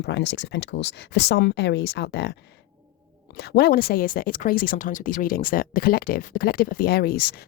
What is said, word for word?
and the Six of Pentacles for some Aries out there. What I want to say is that it's crazy sometimes with these readings that the collective, the collective of the Aries